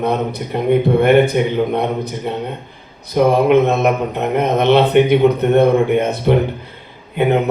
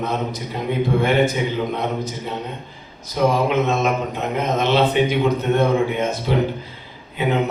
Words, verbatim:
ஆரம்பிச்சிருக்காங்க. இப்போ வேலைச்சேரியில் ஒன்று ஆரம்பிச்சிருக்காங்க. ஸோ அவங்களும் நல்லா பண்ணுறாங்க. அதெல்லாம் செஞ்சு கொடுத்தது அவருடைய ஹஸ்பண்ட் என்னோட